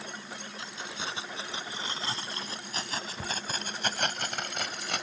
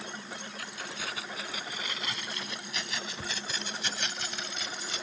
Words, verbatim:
(no speech)